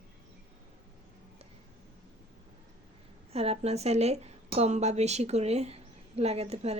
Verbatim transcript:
আর আপনার চাইলে কম বা বেশি করে লাগাতে পারেন।